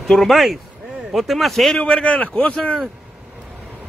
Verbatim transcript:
Turbáis, eh. ponte más serio, verga, de las cosas.